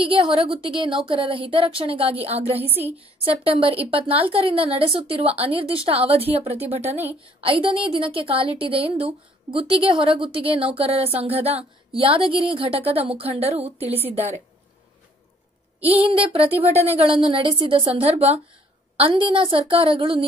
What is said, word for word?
ಹೀಗೆ ಹೊರಗುತ್ತಿಗೆ ನೌಕರರ ಹಿತರಕ್ಷಣೆಗಾಗಿ ಆಗ್ರಹಿಸಿ ಸೆಪ್ಟೆಂಬರ್ ಇಪ್ಪತ್ನಾಲ್ಕರಿಂದ ನಡೆಸುತ್ತಿರುವ ಅನಿರ್ದಿಷ್ಟ ಅವಧಿಯ ಪ್ರತಿಭಟನೆ ಐದನೇ ದಿನಕ್ಕೆ ಕಾಲಿಟ್ಟಿದೆ ಎಂದು ಗುತ್ತಿಗೆ ಹೊರಗುತ್ತಿಗೆ ನೌಕರರ ಸಂಘದ ಯಾದಗಿರಿ ಘಟಕದ ಮುಖಂಡರು ತಿಳಿಸಿದ್ದಾರೆ. ಈ ಹಿಂದೆ ಪ್ರತಿಭಟನೆಗಳನ್ನು ನಡೆಸಿದ ಸಂದರ್ಭ ಅಂದಿನ ಸರ್ಕಾರಗಳು